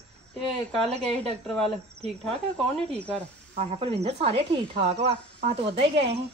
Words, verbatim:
ਤੇ ਕੱਲ ਗਏ ਸੀ ਡਾਕਟਰ ਵੱਲ, ਠੀਕ ਠਾਕ ਹੈ? ਕੌਣ ਨਹੀਂ ਠੀਕ ਘਰ? ਆਹ ਪਰਵਿੰਦਰ ਸਾਰੇ ਠੀਕ ਠਾਕ ਵਾ। ਆ ਤਾਂ ਉਦਾਂ ਹੀ ਗਏ ਸੀ,